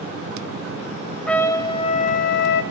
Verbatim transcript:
(no speech)